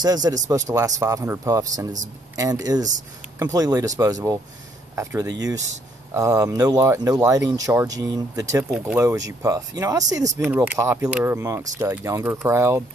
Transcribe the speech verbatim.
It says that it's supposed to last five hundred puffs and is and is completely disposable after the use. Um, no light, no lighting, charging. The tip will glow as you puff. You know, I see this being real popular amongst a younger crowd.